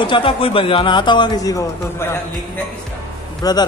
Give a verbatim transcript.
सोचा था कोई बजाना आता होगा किसी को तो लिंक है किसका ब्रदर